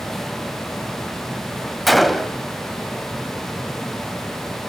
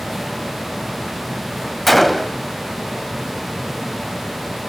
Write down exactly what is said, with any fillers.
(no speech)